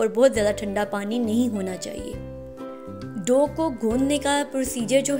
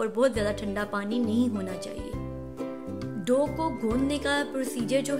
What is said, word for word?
और बहुत ज़्यादा ठंडा पानी नहीं होना चाहिए। डो को गूंदने का प्रोसीजर जो